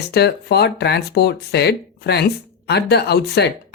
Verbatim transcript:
Just for transport said, friends, at the outset